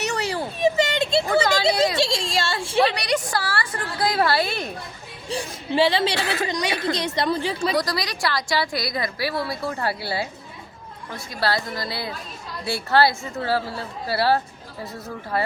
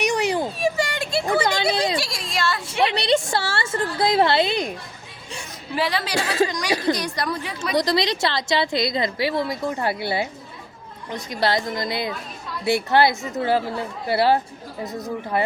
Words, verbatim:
हुई हूँ, ये पेड़ की उठाने गई यार और मेरी सांस रुक गई भाई। मैं ना मेरे बचपन में एक केस था, मुझे वो तो मेरे चाचा थे घर पे, वो मेरे को उठा के लाए। उसके बाद उन्होंने देखा ऐसे थोड़ा मतलब करा, ऐसे से उठाया।